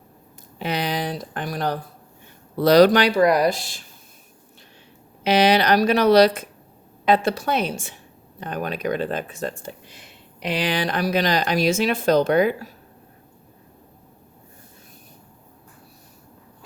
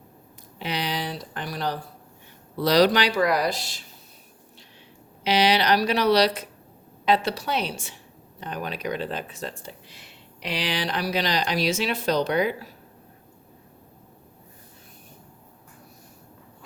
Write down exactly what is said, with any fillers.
And I'm going to load my brush. And I'm going to look at the planes. Now I want to get rid of that because that's thick. And I'm going to, I'm using a filbert.